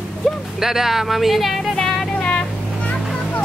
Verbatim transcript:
Dadah, Mami. Dadah, dadah, dadah.